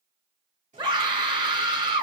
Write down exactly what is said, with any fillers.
(no speech)